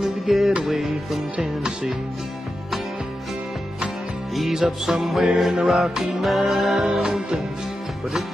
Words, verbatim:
to get away from Tennessee. He's up somewhere in the Rocky Mountains, but it